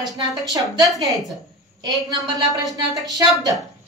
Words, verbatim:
प्रश्नार्थक शब्दच घ्यायचं. एक नंबरला प्रश्नार्थक शब्द